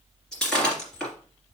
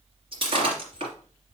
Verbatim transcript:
(no speech)